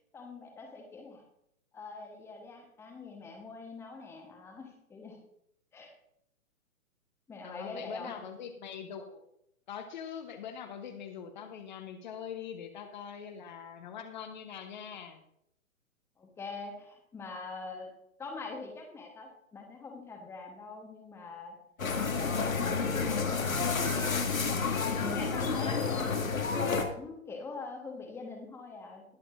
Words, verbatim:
Xong mẹ ta sẽ kiểu là ờ, giờ đi ăn, ăn gì mẹ mua đi nấu nè đó, kiểu vậy. Mẹ hỏi Ờ, cái vậy vậy bữa nào không? có dịp mày rủ, có chứ, vậy bữa nào có dịp mày rủ tao về nhà mày chơi đi để tao coi là nấu ăn ngon như nào nha. Ok, mà có mày thì chắc mẹ tao bà sẽ không thèm ràm đâu, nhưng mà mẹ tao nói là cũng kiểu ờ, hương vị gia đình thôi à,